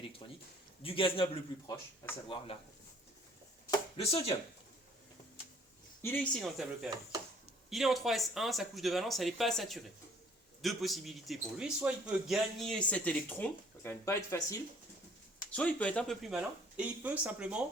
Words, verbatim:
électronique, du gaz noble le plus proche, à savoir l'argon. Le sodium, il est ici dans le tableau périodique. Il est en trois S un, sa couche de valence, elle n'est pas saturée. Deux possibilités pour lui, soit il peut gagner cet électron, ça ne va quand même pas être facile, soit il peut être un peu plus malin, et il peut simplement